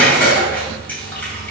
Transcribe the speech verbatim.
(no speech)